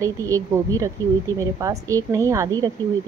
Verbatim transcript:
रही थी। एक गोभी रखी हुई थी मेरे पास, एक नहीं आधी रखी हुई थी।